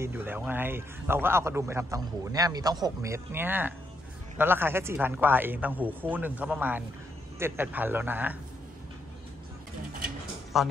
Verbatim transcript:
อยู่แล้วไงเราก็เอากระดุมไปทำตังหูเนี่ยมีต้องหกเม็ดเนี่ยแล้วราคาแค่สี่พันกว่าเองตังหูคู่หนึ่งก็ประมาณเจ็ดแปดพันแล้วนะ